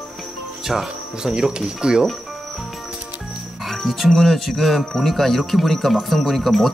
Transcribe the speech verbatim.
자, 우선 이렇게 있고요. 아, 이 친구는 지금 보니까 이렇게 보니까 막상 보니까 멋